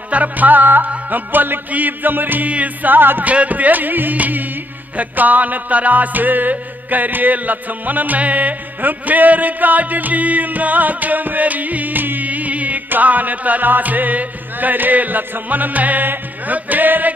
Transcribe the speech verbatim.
तरफा बल्कि जमरी साख तेरी कान तराश करे लक्ष्मण ने फेर काट ली नाक मेरी कान तराश करे लक्ष्मण ने फेर